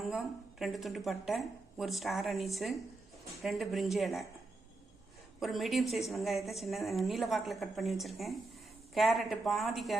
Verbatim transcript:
லவங்கம், ரெண்டு துண்டு பட்டை, ஒரு ஸ்டார் அனீஸு, ரெண்டு பிரிஞ்சி இலை, ஒரு மீடியம் சைஸ் வெங்காயத்தை சின்ன நீல வாக்கில் கட் பண்ணி வச்சுருக்கேன். கேரட்டு பாதி கேரட்